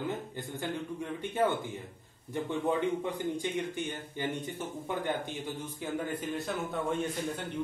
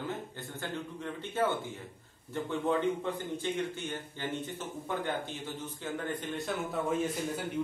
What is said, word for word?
में essential due to gravity क्या होती है, जब कोई बॉडी ऊपर से नीचे गिरती है या नीचे से ऊपर जाती है तो जो उसके अंदर एक्सेलरेशन होता है वही एक्सेलरेशन ड्यू